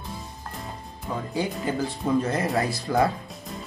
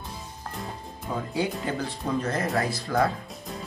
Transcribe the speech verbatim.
और एक टेबलस्पून जो है राइस फ्लावर